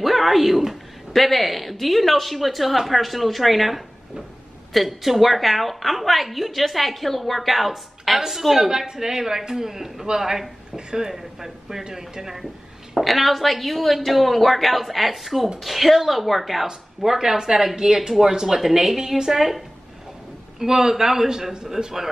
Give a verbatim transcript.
Where are you? Baby, do you know she went to her personal trainer to, to work out? I'm like, you just had killer workouts at school. I was supposed to go back today, but I couldn't. Well, I could, but we're doing dinner. And I was like, you were doing workouts at school. Killer workouts. Workouts that are geared towards what, the Navy, you said? Well, that was just this one.